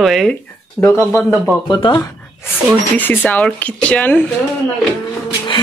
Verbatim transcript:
है ढोका बन्द भएको त. So this is our kitchen.